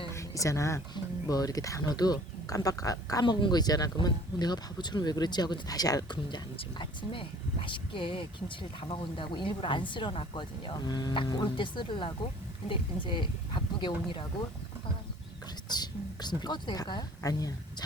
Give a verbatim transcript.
있잖아. 뭐 이렇게 단어도 깜빡 까, 까먹은 거 있잖아. 그러면 어, 내가 바보처럼 왜 그랬지 하고 다시 알, 그런 게 아니지. 아침에 맛있게 김치를 담아 온다고 일부러 안 쓸어놨거든요. 음. 딱 올 때 쓸으려고. 근데 이제 바쁘게 오니라고. 그렇지. 음. 그래서 꺼도 될까요? 아니야.